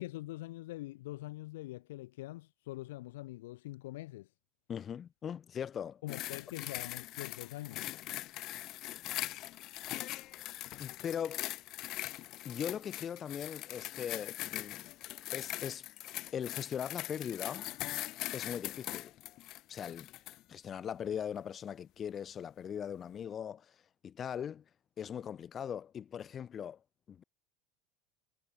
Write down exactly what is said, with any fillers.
que esos dos años de, vi- dos años de vida que le quedan, solo seamos amigos cinco meses. Ujú, mm, cierto. Como puede que seamos los dos años. Pero yo lo que creo también es que mm, es, es el gestionar la pérdida es muy difícil. O sea, el gestionar la pérdida de una persona que quieres o la pérdida de un amigo y tal es muy complicado. Y, por ejemplo,